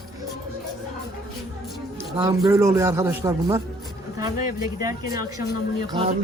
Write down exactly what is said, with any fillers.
Bakın böyle oluyor arkadaşlar bunlar. Tarlaya bile giderken akşamdan bunu yapardık.